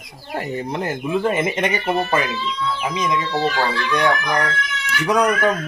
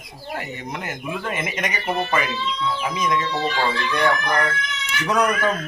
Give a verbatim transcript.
মানে দুলুদা এনেকে ক'ব পাৰে নেকি আমি এনেকে ক'ব পাৰোঁ যে আপোনাৰ জীৱনৰ এটা